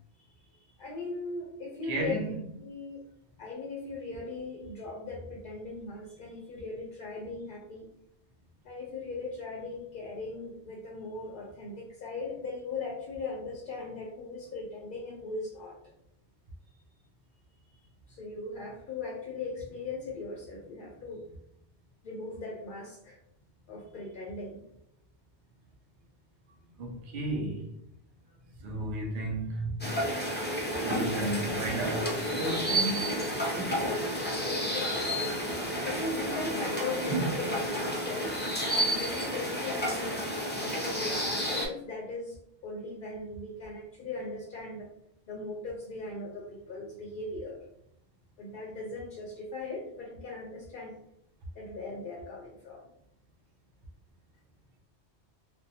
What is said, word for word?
I mean, if you Caring? really, I mean, if you really drop that pretending mask and if you really try being happy and if you really try being caring with a more authentic side, then you will actually understand that who is pretending and who is not. So you have to actually experience it yourself. You have to remove that mask of pretending. Okay. So you think we can find out the question? I think different approach have different answers, and maybe when we understand ourselves, that is only when we can actually understand the motives behind other people's behavior. But that doesn't justify it, but we can understand that where they are coming from.